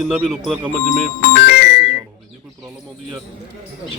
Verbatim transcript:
ਜਿੰਨਾ ਵੀ ਲੋਕਾਂ ਦਾ ਕੰਮ ਜਿਵੇਂ ਕੋਈ ਪ੍ਰੋਬਲਮ ਆਉਂਦੀ ਆ